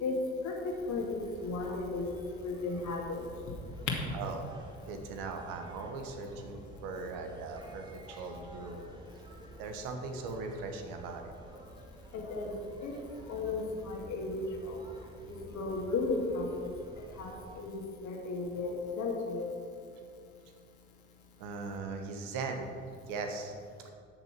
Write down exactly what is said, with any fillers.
It's perfect for these wonders fruit inhabit. Oh, good to know. I'm always searching for uh, the perfect cold brew. There's something so refreshing about it. It is, it's almost like a ritual. The slow brewing process, it has a certain zen to it. Uh, zen, yes.